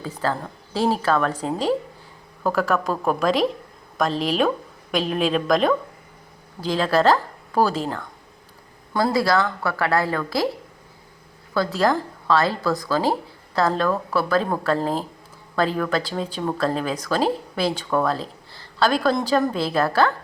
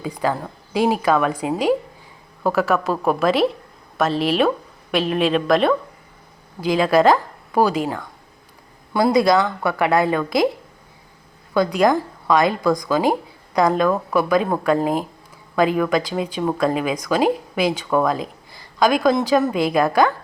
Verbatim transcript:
చూపిస్తాను. దీనికి కావాల్సింది ఒక కప్పు కొబ్బరి, పల్లీలు, వెల్లుల్లి రెబ్బలు, జీలకర్ర, పుదీనా. ముందుగా ఒక కడాయిలోకి కొద్దిగా ఆయిల్ పోసుకొని దానిలో కొబ్బరి ముక్కల్ని మరియు పచ్చిమిర్చి ముక్కల్ని వేసుకొని వేయించుకోవాలి. అవి కొంచెం వేగాక